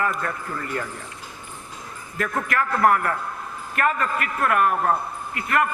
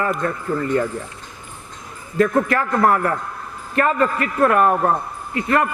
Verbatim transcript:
अध्यक्ष चुन लिया गया। देखो क्या कमाल है, क्या व्यक्तित्व रहा होगा, कितना